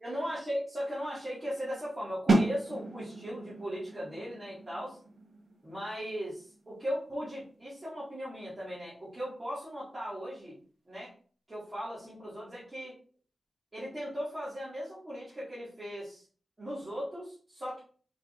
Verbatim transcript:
Eu não achei, só que eu não achei que ia ser dessa forma. Eu conheço o estilo de política dele, né, e tal, mas o que eu pude, isso é uma opinião minha também, né, o que eu posso notar hoje, né, que eu falo assim para os outros é que ele tentou fazer a mesma política que ele fez nos outros, só que